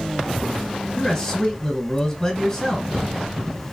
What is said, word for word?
You're a sweet little rosebud yourself.